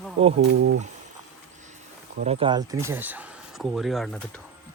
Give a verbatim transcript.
ഓഹോ, കുറെ കാലത്തിന് ശേഷം കോരി കാണുന്നത് കേട്ടോ.